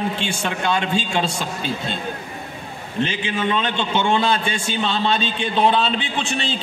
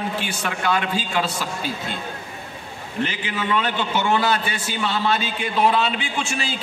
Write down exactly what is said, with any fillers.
की सरकार भी कर सकती थी, लेकिन उन्होंने तो कोरोना जैसी महामारी के दौरान भी कुछ नहीं